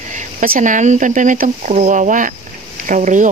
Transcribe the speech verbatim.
เพราะฉะนั้นเพื่อนๆไม่ต้องกลัวว่าเรารื้อ